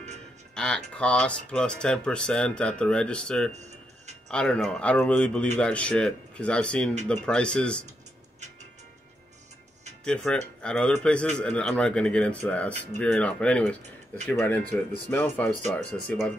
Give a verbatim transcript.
at cost plus ten percent at the register. I don't know. I don't really believe that shit because I've seen the prices different at other places, and I'm not going to get into that. That's veering off. But anyways, let's get right into it. The smell, five stars. Let's see about